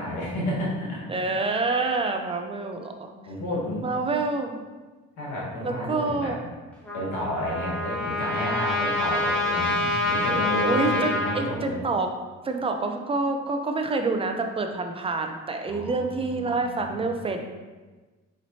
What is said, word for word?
เออมาเวลเหรอผมพูดมาเวลถ้าแบบแล้วก็เป็นต่ออะไรเงี้ยเป็นการแก้ผ้าเป็นต่อโอ้ยจนไอ้เป็นต่อเป็นต่อก็ก็ก็ก็ไม่เคยดูนะแต่เปิดผ่านๆแต่ไอ้เรื่องที่เล่าให้ฟังเรื่องเฟรน